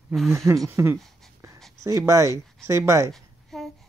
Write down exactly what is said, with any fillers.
Say bye. Say bye.